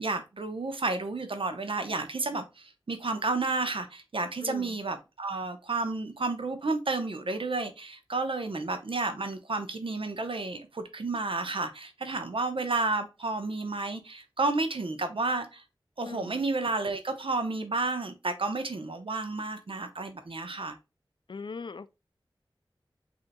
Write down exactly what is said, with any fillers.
อยากรู้ใฝ่รู้อยู่ตลอดเวลา อยากที่จะแบบมีความก้าวหน้าค่ะ อยากที่จะมีอืม แบบ เอ่อ ความ ความรู้เพิ่มเติมอยู่เรื่อย ๆ ก็เลยเหมือนแบบเนี่ยมัน ความคิดนี้มันก็เลยผุดขึ้นมาอะค่ะ ถ้าถามว่าเวลาพอมีไหม ก็ไม่ถึงกับว่า โออื้โฮ ไม่ม มีเวลาเลย ก็พอมีบ้าง แต่ก็ไม่ถึงว่าว่างมากนัก อะไรแบบเนี้ยค่ะ อืม